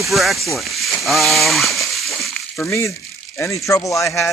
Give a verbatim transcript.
super excellent. Um, for me, any trouble I had